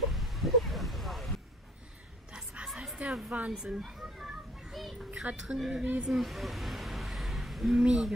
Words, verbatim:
Das Wasser ist der Wahnsinn. Gerade drin gewesen. Mega.